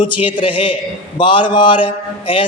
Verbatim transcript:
क्षेत्र है। बार बार